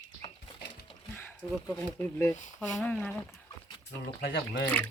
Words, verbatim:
Sudah kok mau beli. Kalau mana ada? Lu lu aja boleh.